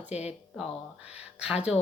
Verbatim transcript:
이제 어 가족